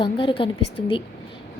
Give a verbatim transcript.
కంగారు కనిపిస్తుంది.